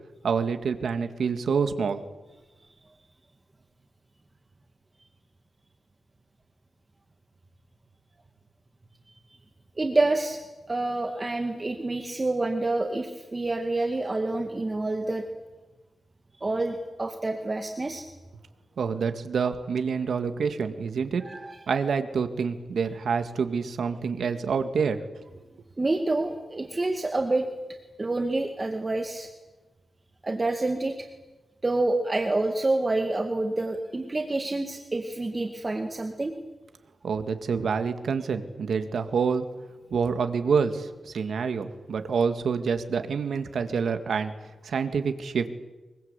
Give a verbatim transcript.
Our little planet feels so small. It does, uh, and it makes you wonder if we are really alone in all the all of that vastness. Oh, that's the million dollar question, isn't it? I like to think there has to be something else out there. Me too. It feels a bit lonely otherwise, uh, doesn't it? Though I also worry about the implications if we did find something. Oh, that's a valid concern. There's the whole War of the Worlds scenario, but also just the immense cultural and scientific shift.